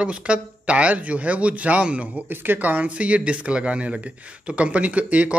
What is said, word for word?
अब उसका टायर जो है वो जाम ना हो, इसके कारण से ये डिस्क लगाने लगे। तो कंपनी को एक